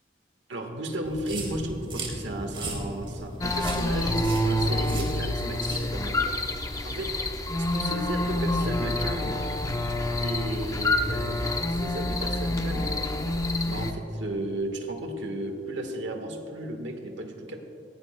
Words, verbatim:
Alors booster ou fric, moi je trouve parce que c'est un, c'est un, c'est un personnage, c'est un héros charismatique. En fait, c'est des ailes de personnages, et ces ailes de personnages, en fait, euh, tu te rends compte que plus la série avance, plus le mec n'est pas du tout capable.